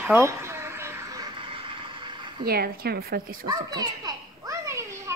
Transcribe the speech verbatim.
Help? Yeah, the camera focus wasn't good.